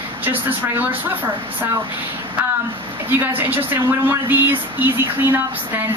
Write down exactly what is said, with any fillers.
just this regular Swiffer. So um, if you guys are interested in winning one of these easy cleanups, then